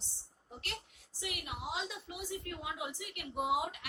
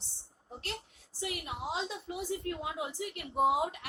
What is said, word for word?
Okay, so in all the flows if you want also you can go out and